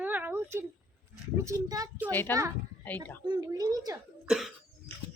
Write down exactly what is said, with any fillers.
এইটা না এইটা